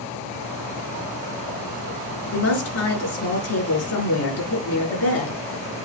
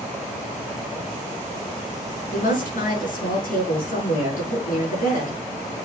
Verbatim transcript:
You must find a small table somewhere to put near the bed.